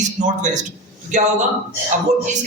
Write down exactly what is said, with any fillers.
east north west, तो क्या होगा, अब वो इस